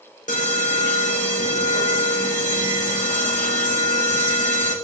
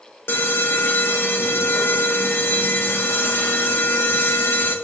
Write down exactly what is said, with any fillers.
(no speech)